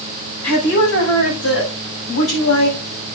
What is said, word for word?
Have you ever heard of the Would You Like